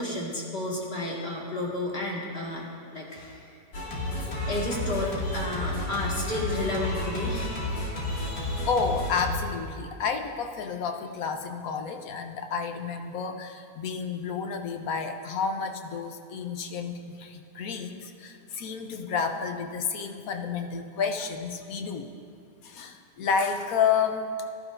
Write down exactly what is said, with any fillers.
questions posed by uh, Plato and uh, like Aristotle uh, are still relevant today? Oh, absolutely. I took a philosophy class in college and I remember being blown away by how much those ancient Greeks seem to grapple with the same fundamental questions we do. Like, um,